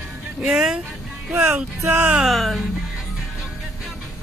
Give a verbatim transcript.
Yeah? Well done.